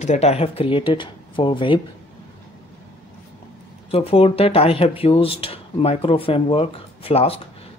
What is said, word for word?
that I have created for web. So for that I have used micro framework Flask.